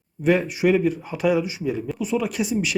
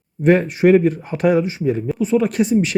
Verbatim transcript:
Ve şöyle bir hataya da düşmeyelim. Bu soruda kesin bir şey